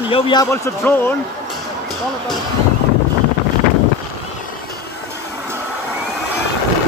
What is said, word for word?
Here we have also drone.